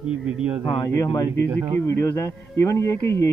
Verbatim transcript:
की वीडियोस। हाँ, ये हमारी दीदी की वीडियोस हैं। इवन ये कि ये